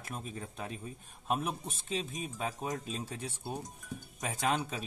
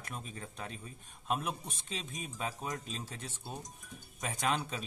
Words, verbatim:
लोगों की गिरफ्तारी हुई। हम लोग उसके भी बैकवर्ड लिंकेजेस को पहचान कर